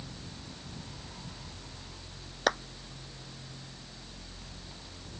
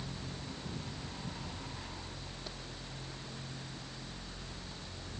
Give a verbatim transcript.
(no speech)